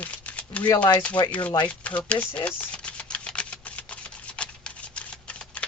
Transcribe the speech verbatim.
realize what your life purpose is.